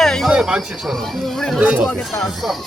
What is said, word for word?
이거 만 칠천 원. 우리 너무 좋아하겠다.